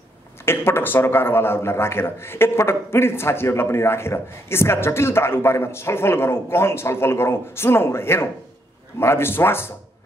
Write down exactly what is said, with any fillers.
एकपटक सरकारवालाहरूलाई राखेर एकपटक पीडित साथीहरूलाई पनि राखेर यसका जटिलताहरू बारेमा छलफल गरौँ, गहन छलफल गरौँ, सुनौँ र हेरौँ। मलाई विश्वास छ